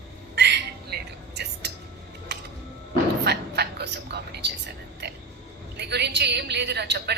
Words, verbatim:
లేదు, just fun fun కోసం comedy చేశాను అంతే. నీ గురించి ఏం లేదురా చెప్పడానికి.